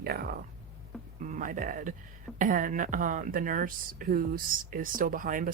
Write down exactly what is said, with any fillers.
yeah, my bad. And um, the nurse who is still behind